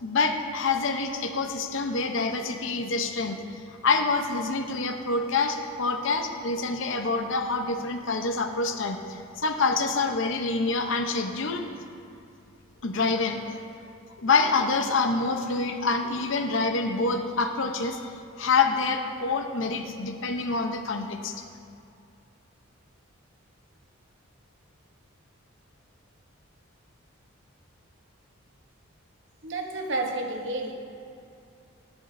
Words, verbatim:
but has a rich ecosystem where diversity is a strength. I was listening to a broadcast podcast recently about the how different cultures approach time. Some cultures are very linear and schedule driven, while others are more fluid and even driven. Both approaches have their own merits depending on the context. That's a fascinating area.